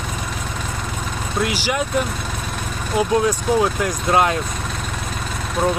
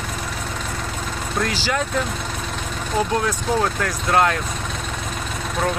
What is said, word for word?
Приїжджайте, обов'язково тест-драйв.